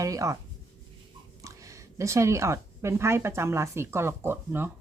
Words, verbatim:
Chariot The Chariot เป็นไพ่ประจำราศีกรกฎเนาะ